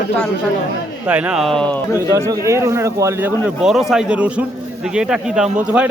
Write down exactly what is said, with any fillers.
তাই না? দর্শক এই রসুনের কোয়ালিটি দেখুন, বড় সাইজের রসুন। দেখি এটা কি দাম বলছে ভাই?